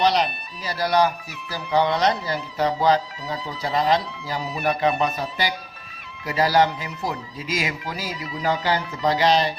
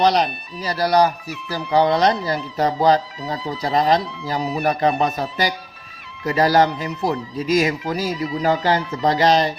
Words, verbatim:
Kawalan, ini adalah sistem kawalan yang kita buat pengatur caraan yang menggunakan bahasa teks ke dalam handphone. Jadi handphone ni digunakan sebagai